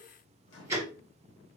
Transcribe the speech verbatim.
(no speech)